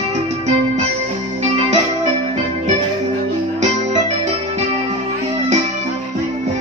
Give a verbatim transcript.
(no speech)